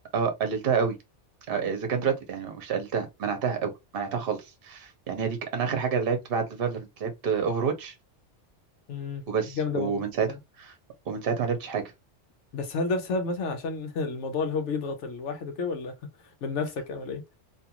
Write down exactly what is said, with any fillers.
اه قللتها قوي. آه، اذا كانت دلوقتي يعني مش قللتها، منعتها قوي، منعتها خالص. يعني هي دي انا اخر حاجه لعبت بعد فالورنت لعبت اوفر واتش امم وبس. جامدة برضه. ومن ساعتها ومن ساعتها ما لعبتش حاجه. بس هل ده بسبب مثلا عشان الموضوع اللي هو بيضغط الواحد وكده، ولا من نفسك، ولا ايه؟